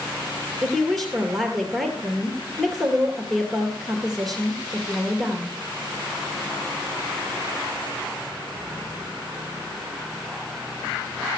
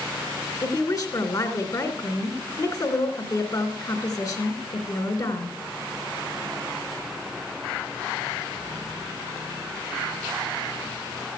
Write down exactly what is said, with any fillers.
If you wish for a lively bright green, mix a little of the above composition with yellow dye.